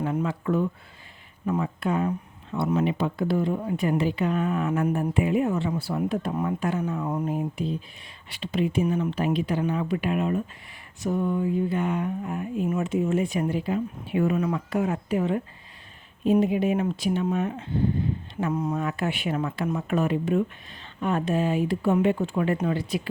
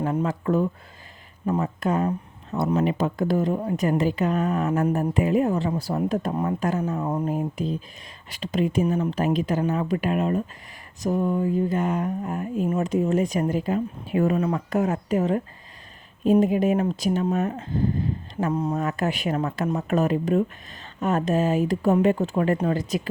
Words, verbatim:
ನನ್ನ ಮಕ್ಕಳು, ನಮ್ಮ ಅಕ್ಕ, ಅವ್ರ ಮನೆ ಪಕ್ಕದವರು ಚಂದ್ರಿಕಾ ಆನಂದ್ ಅಂತೇಳಿ, ಅವ್ರು ನಮ್ಮ ಸ್ವಂತ ತಮ್ಮನ ಥರ ನಾವು ಅವನ ಹೆಂಡ್ತಿ ಅಷ್ಟು ಪ್ರೀತಿಯಿಂದ ನಮ್ಮ ತಂಗಿ ಥರನ ಆಗ್ಬಿಟ್ಟಾಳು ಅವಳು. ಸೊ ಈಗ ಈಗ ನೋಡ್ತೀವಿ ಇವಳೇ ಚಂದ್ರಿಕಾ. ಇವರು ನಮ್ಮ ಅಕ್ಕವ್ರ ಅತ್ತೆಯವರು. ಹಿಂದ್ಗಡೆ ನಮ್ಮ ಚಿನ್ನಮ್ಮ, ನಮ್ಮ ಆಕಾಶ್, ನಮ್ಮ ಅಕ್ಕನ ಮಕ್ಕಳು ಅವರಿಬ್ಬರು. ಅದು ಇದು ಗೊಂಬೆ ಕೂತ್ಕೊಂಡೈತೆ ನೋಡಿರಿ ಚಿಕ್ಕ